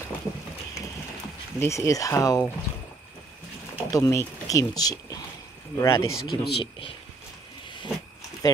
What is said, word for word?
This is how to make kimchi, radish kimchi.